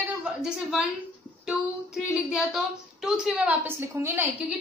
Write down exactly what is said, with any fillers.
अगर जैसे one two three लिख दिया तो टू थ्री में वापस लिखूंगी नहीं, क्योंकि